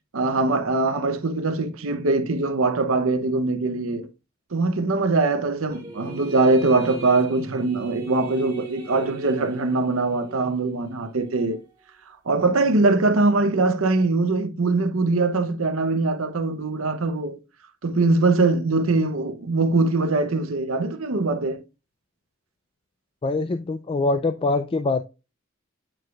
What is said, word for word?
अ, हम अ, हमारे स्कूल की तरफ से एक ट्रिप गई थी, जो हम वाटर पार्क गए थे घूमने के लिए। तो वहाँ कितना मज़ा आया था, जैसे हम हम लोग जा रहे थे वाटर पार्क, वो झरना एक वहाँ पे जो एक आर्टिफिशियल झर झरना बना हुआ था, हम लोग वहाँ नहाते थे। और पता है एक लड़का था हमारी क्लास का ही, वो जो एक पूल में कूद गया था, उसे तैरना भी नहीं आता था, वो डूब रहा था वो। तो प्रिंसिपल सर जो थे वो वो कूद के बचाए थे उसे, याद है तुम्हें वो बातें? भाई ऐसे तुम वाटर पार्क की बात